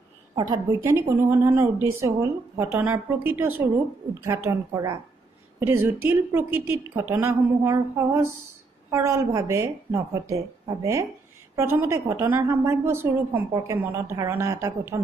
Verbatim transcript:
অৰ্থাৎ বৈজ্ঞানিক অনুসন্ধানৰ উদ্দেশ্য হ'ল ঘটনাৰ প্ৰকৃত স্বৰূপ উদ্ঘাটন কৰা। গতিকে জটিল প্ৰকৃতিত ঘটনাসমূহৰ সহজ সৰলভাৱে নঘটে বাবে প্ৰথমতে ঘটনাৰ সম্ভাৱ্য স্বৰূপ সম্পৰ্কে মনত ধাৰণা এটা গঠন